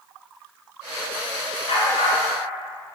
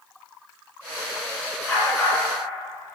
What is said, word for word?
(no speech)